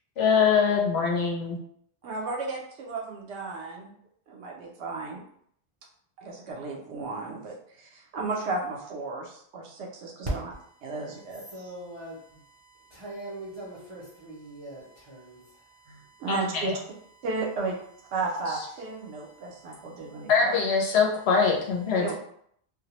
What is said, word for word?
Good morning. I've already got two of them done. It might be fine. I guess I could leave one, but I'm gonna try for my fours or sixes because I don't have any of those yet. So, uh, Tyann, we've done the first three uh, turns. Okay. Two, oh wait, five, five, two. Nope, that's not gonna do anything. Barbie, you're so quiet compared to